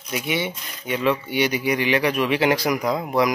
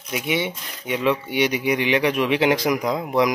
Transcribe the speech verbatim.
देखिए ये लोग ये देखिए रिले का जो भी कनेक्शन था वो हमने